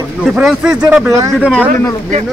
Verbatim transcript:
differences जो बेअदबी के मामले